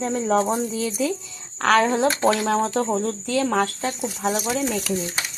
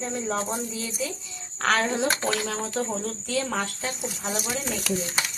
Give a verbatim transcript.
আমি লবণ দিয়ে দিই আর হলো পরিমাণ মতো হলুদ দিয়ে মাছটা খুব ভালো করে মেখে নিই।